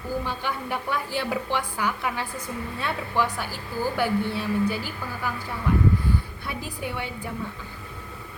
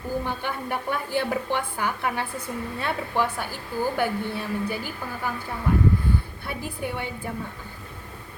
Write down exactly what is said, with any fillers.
maka hendaklah ia berpuasa, karena sesungguhnya berpuasa itu baginya menjadi pengekang syahwat. Hadis riwayat Jamaah.